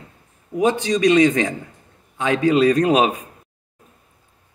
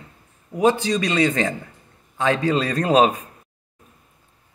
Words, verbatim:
What do you believe in? I believe in love.